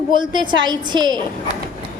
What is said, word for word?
বলতে চাইছে।